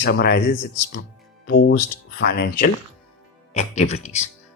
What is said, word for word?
summarizes its proposed financial activities.